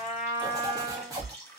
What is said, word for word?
(no speech)